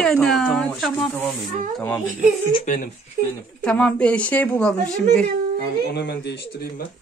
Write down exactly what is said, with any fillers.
Yana, tamam, tamam. Tamam bebeğim. Tamam bebeğim. Suç benim, suç benim. Tamam bir şey bulalım şimdi. Yani onu hemen değiştireyim ben.